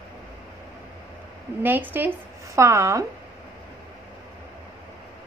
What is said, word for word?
Next is farm.